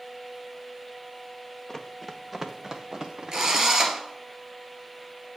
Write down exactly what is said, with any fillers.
(no speech)